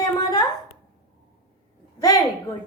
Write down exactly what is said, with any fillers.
हमारा? Very good.